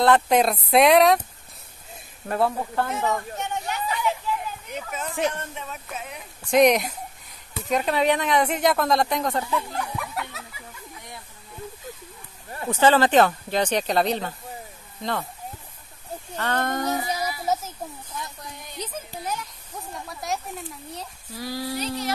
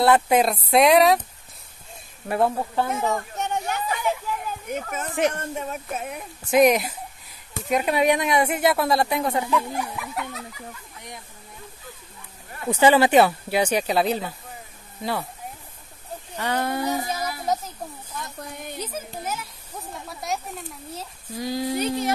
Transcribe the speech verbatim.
La tercera me van buscando. Pero ya sabe quién le dijo. Y peor sí. Que dónde va a caer. Sí. Y peor que me vienen a decir ya cuando la tengo cerca. ¿Usted lo metió? Yo decía que la Vilma. No. Ah. Y esa pelera puse la pata esta y me manié. Sí, que